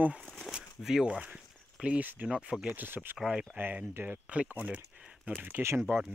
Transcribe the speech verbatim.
viewer, please do not forget to subscribe and uh, click on the notification button